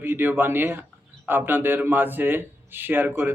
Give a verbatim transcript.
video বানিয়ে আপনাদের মাঝে শেয়ার করে